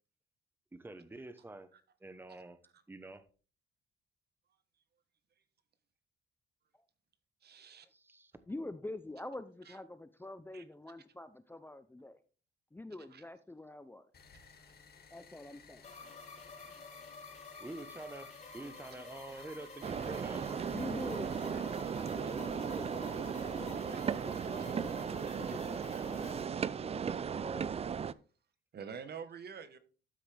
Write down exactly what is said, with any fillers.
You could have did something, and um, you know. You were busy. I was in Chicago for twelve days in one spot for twelve hours a day. You knew exactly where I was. That's all I'm saying. We were trying to, we were trying to uh, hit up the It ain't over yet.